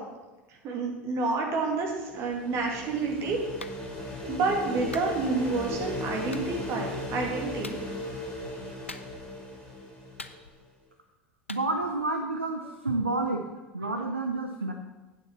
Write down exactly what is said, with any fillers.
not on the s- uh, nationality, but with a universal identify identity. Borders might become symbolic rather than just